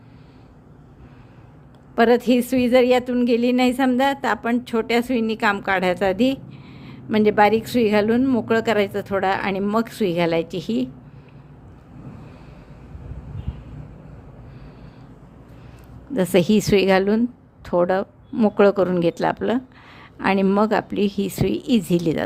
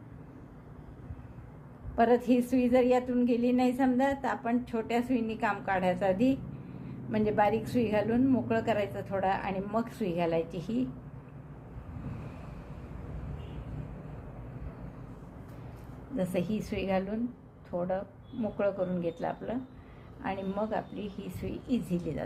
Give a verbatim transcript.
परत ही सुई जर यातून गेली नाही समजा तर आपण छोट्या सुईनी काम काढायचं आधी, म्हणजे बारीक सुई घालून मोकळं करायचं थोडा आणि मग सुई घालायची ही. जसं ही सुई घालून थोडं मोकळं करून घेतलं आपलं आणि मग आपली ही सुई इझिली जाते.